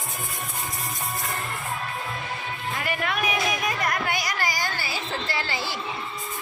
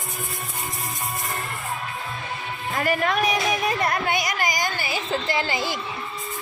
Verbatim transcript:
อะไรน้องเนี่ยอันไหนอันไหนอันไหนสนใจอันไหนอีก